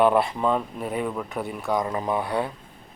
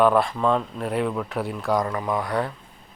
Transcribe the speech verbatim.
ரஹ்மான் நிறைவு பெற்றதின் காரணமாக